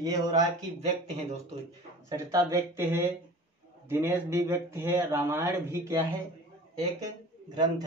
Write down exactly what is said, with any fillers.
ये हो रहा है कि व्यक्ति हैं दोस्तों, सरिता व्यक्ति है, दिनेश भी व्यक्ति है, रामायण भी क्या है एक ग्रंथ